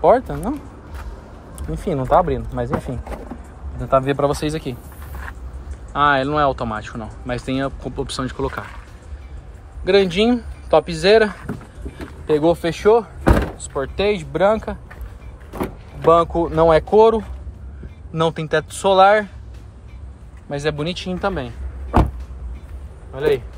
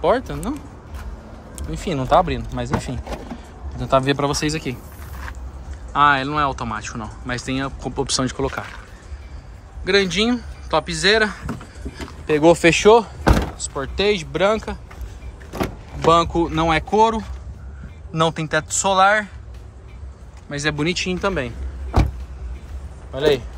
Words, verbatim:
Porta, não? Enfim, não tá abrindo, mas enfim. Vou tentar ver pra vocês aqui. Ah, ele não é automático não, mas tem a opção de colocar. Grandinho, topzera. Pegou, fechou. Sportage, branca. Banco não é couro. Não tem teto solar. Mas é bonitinho também. Olha aí.